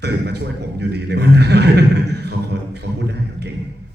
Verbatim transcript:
ตื่นมาช่วยผมอยู่ดีเลยวันนั้นเขาเขาเขาพูดได้เขาเก่ง